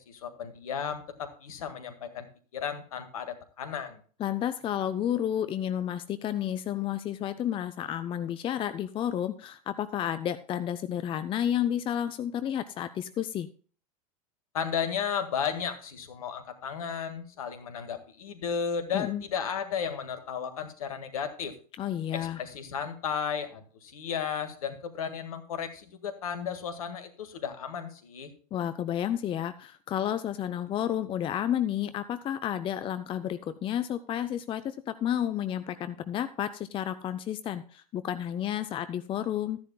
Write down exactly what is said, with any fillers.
siswa pendiam tetap bisa menyampaikan pikiran tanpa ada tekanan. Lantas kalau guru ingin memastikan nih semua siswa itu merasa aman bicara di forum, apakah ada tanda sederhana yang bisa langsung terlihat saat diskusi? Tandanya banyak siswa mau angkat tangan, saling menanggapi ide, dan Mm-mm. tidak ada yang menertawakan secara negatif. Oh iya, Ekspresi santai, antusias, dan keberanian mengkoreksi juga tanda suasana itu sudah aman sih. wah kebayang sih ya. Kalau suasana forum udah aman nih, apakah ada langkah berikutnya supaya siswa itu tetap mau menyampaikan pendapat secara konsisten, bukan hanya saat di forum?